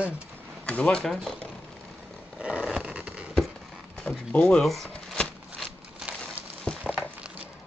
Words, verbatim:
Good luck, guys. That's blue.